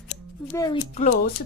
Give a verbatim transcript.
Very close.